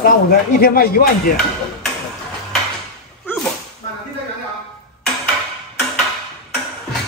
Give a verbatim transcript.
三五的，一天卖一万斤。